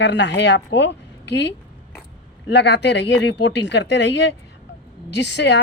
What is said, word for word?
करना है आपको कि लगाते रहिए, रिपोर्टिंग करते रहिए, जिससे आप